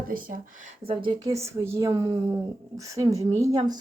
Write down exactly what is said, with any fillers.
завдяки своєму, своїм вмінням,